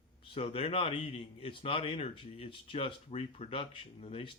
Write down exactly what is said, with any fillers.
So they're not eating. It's not energy. It's just reproduction. And they